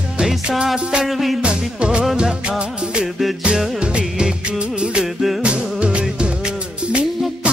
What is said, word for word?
ஐசா தழுவி நதி போல ஆடுது ஜோடியை கூடுது